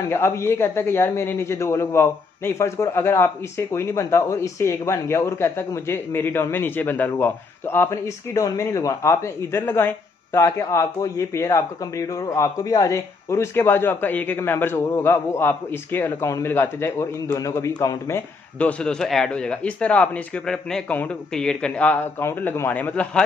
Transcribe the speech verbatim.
अब ये कहता है कि यार मेरे नीचे दो लगवाओ, नहीं फर्ज करो अगर आप इससे कोई नहीं बनता और इससे एक बन गया और कहता है कि मुझे मेरी डाउन में नीचे बंदा लगवाओ, तो आपने इसकी डाउन में नहीं लगवाना, आपने इधर लगाएं ताकि आपको ये पेयर आपका कंप्लीट हो और आपको भी आ जाए, और उसके बाद जो आपका एक एक मेंबर्स और होगा वो आपको इसके अकाउंट में लगाते जाए और इन दोनों को भी अकाउंट में दो सौ दो सौ ऐड हो जाएगा। इस तरह आपने इसके ऊपर अपने अकाउंट क्रिएट करने अकाउंट लगवाने, मतलब हर